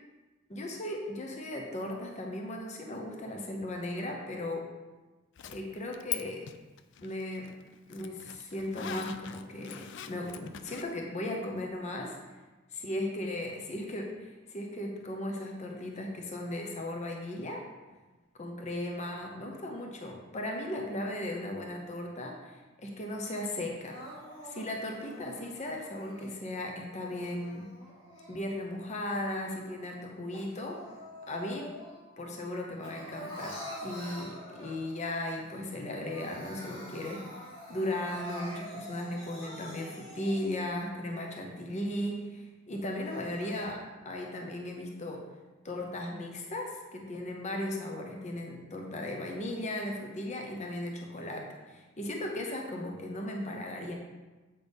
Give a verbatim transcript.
Yo soy, yo soy de tortas también. Bueno, sí me gusta la selva negra, pero eh, creo que me, me siento más como que me- siento que voy a comer más si es que, si es que, si es que como esas tortitas que son de sabor vainilla con crema. Me gusta mucho. Para mí la clave de una buena torta es que no sea seca. Si la tortita, así sea del sabor que sea, está bien, bien remojada, si tiene harto juguito, a mí por seguro que me va a encantar. Y, y ya ahí pues se le agrega, no sé lo quiere, durazno, muchas personas le ponen también frutilla, crema chantilly. Y también la mayoría, ahí también he visto tortas mixtas que tienen varios sabores. Tienen torta de vainilla, de frutilla y también de chocolate. Y siento que esas como que no me empalagarían.